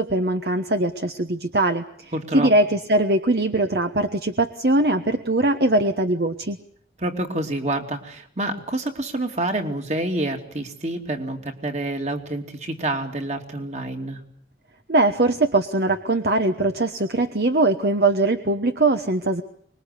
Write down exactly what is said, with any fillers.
per mancanza di accesso digitale. Ti direi Purtroppo. che serve equilibrio tra partecipazione, apertura e varietà di voci. Proprio così, guarda. Ma cosa possono fare musei e artisti per non perdere l'autenticità dell'arte online? Beh, forse possono raccontare il processo creativo e coinvolgere il pubblico senza